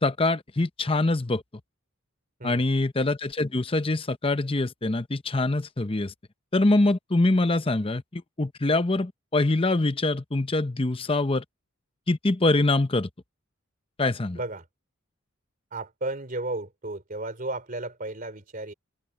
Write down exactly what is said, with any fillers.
सकाळ ही छानच बघतो. हं. आणि त्याला त्याच्या दिवसाची सकाळ जी असते ना, ती छानच हवी असते. तर मग मग तुम्ही मला सांगा, की उठल्यावर पहिला विचार तुमच्या दिवसावर किती परिणाम करतो? काय सांगाल? बघा, आपण जेव्हा उठतो, तेव्हा जो आपल्याला पहिला विचार येतो